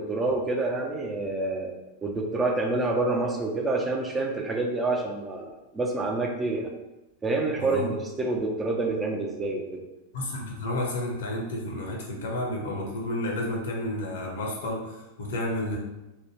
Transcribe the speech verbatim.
دكتوراه وكده يعني، آه، والدكتوراه تعملها بره مصر وكده، عشان أنا مش فاهم في الحاجات دي قوي، عشان ما بسمع عنها كتير يعني. فاهمني حوار اه الماجستير والدكتوراه ده بيتعمل ازاي وكده؟ بص، انت طالما مثلا انت انت في معيد في الجامعه، بيبقى مطلوب منك لازم تعمل آه، ماستر، وتعمل